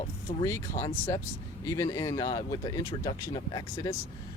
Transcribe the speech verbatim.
Three concepts, even in uh, with the introduction of Exodus,